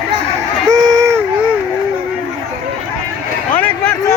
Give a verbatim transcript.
অনেক মারছো